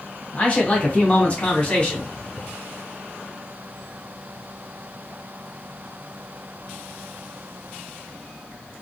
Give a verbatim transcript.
I should like a few moments' conversation.